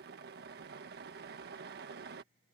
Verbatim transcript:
(no speech)